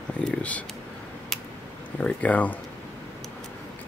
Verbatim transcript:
I use, there we go.